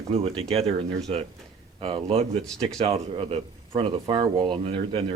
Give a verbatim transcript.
glue it together, and there's a, a lug that sticks out of the front of the firewall, and then there, then there's